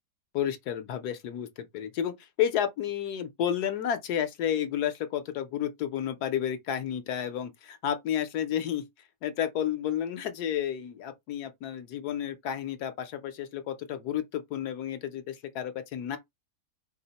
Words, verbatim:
পরিষ্কারভাবে আসলে বুঝতে পেরেছি এবং এই যে আপনি বললেন না যে আসলে এগুলো আসলে কতটা গুরুত্বপূর্ণ পারিবারিক কাহিনীটা এবং আপনি আসলে যেই এটা কল বললেন না যে এই আপনি আপনার জীবনের কাহিনীটা পাশাপাশি আসলে কতটা গুরুত্বপূর্ণ এবং এটা যদি আসলে কারো কাছে না